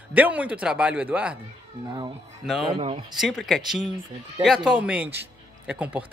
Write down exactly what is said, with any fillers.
Deu muito trabalho, Eduardo? Não. Não? Não. Sempre quietinho. Sempre quietinho. E atualmente, é comportado?